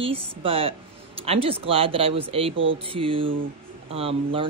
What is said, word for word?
piece, but I'm just glad that I was able to um, learn